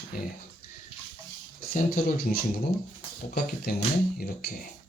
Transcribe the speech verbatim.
예, 센터를 중심으로 똑같기 때문에 이렇게